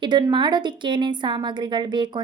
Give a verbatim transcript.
ಇದನ್ನು ಮಾಡೋದಕ್ಕೆ ಏನೇನು ಸಾಮಗ್ರಿಗಳು ಬೇಕು